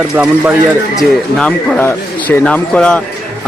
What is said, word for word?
ব্রাহ্মণবাড়িয়ার যে নাম করা সে নাম করা